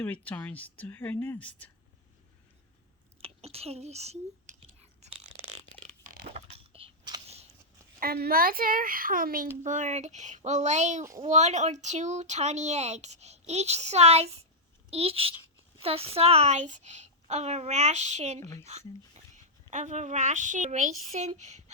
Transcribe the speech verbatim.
returns to her nest. Can you see? A mother hummingbird will lay one or two tiny eggs, each size, each the size of a ration, of a ration raisin.